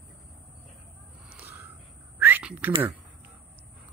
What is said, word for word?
Come here.